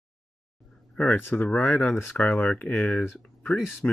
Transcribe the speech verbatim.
Alright, so the ride on the Skylark is pretty smooth.